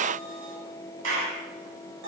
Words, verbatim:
(no speech)